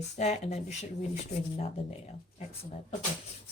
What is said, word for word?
There, and then you should really straighten out the nail. Excellent. Okay,